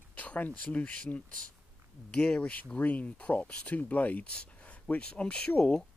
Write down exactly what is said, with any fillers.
translucent garish green props, two blades, which I'm sure